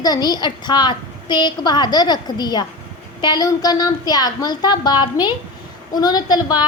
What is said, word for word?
धनी अर्थात तेग बहादुर रख दिया। पहले उनका नाम त्यागमल था, बाद में उन्होंने तलवार